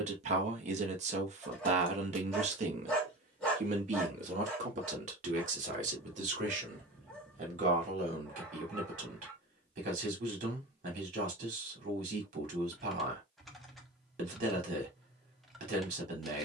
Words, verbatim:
Limited power is in itself a bad and dangerous thing. Human beings are not competent to exercise it with discretion, and God alone can be omnipotent, because his wisdom and his justice are always equal to his power. Infidelity attempts have been made